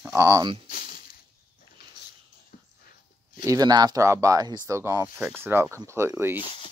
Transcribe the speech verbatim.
Um, even after I buy it, he's still gonna fix it up completely